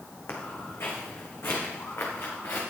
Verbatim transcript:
(no speech)